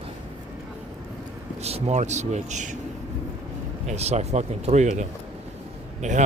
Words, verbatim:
Smart switch. It's like fucking three of them. They have